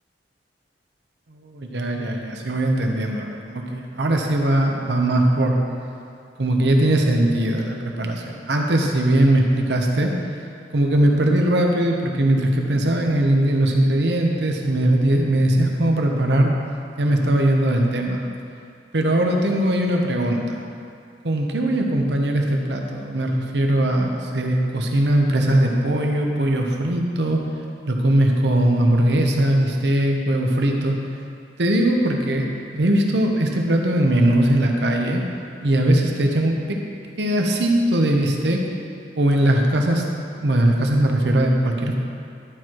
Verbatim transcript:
Oh, ya, ya, ya, sí voy entendiendo. Como que ahora sí va va más por como que ya tiene sentido la preparación. Antes, si bien me explicaste, como que me perdí rápido porque mientras que pensaba en el in en los ingredientes y me de me decías cómo preparar, ya me estaba yendo del tema. Pero ahora tengo ahí una pregunta. ¿Con qué voy a acompañar este plato? Me refiero a, ¿se cocinan presas de pollo, pollo frito? ¿Lo comes con hamburguesa, bistec, huevo frito? Te digo porque he visto este plato en menús en la calle y a veces te echan un pe- pedacito de bistec o en las casas, bueno, en las casas me refiero a cualquier